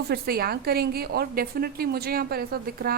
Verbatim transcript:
फिर से यहाँ करेंगे और डेफिनेटली मुझे यहाँ पर ऐसा दिख रहा